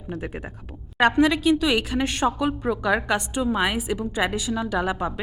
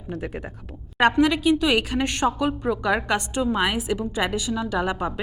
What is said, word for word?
আপনাদেরকে দেখাবো। আপনারা কিন্তু এখানে সকল প্রকার কাস্টমাইজ এবং ট্র্যাডিশনাল ডালা পাবেন।